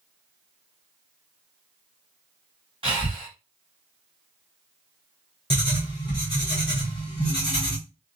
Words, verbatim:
(no speech)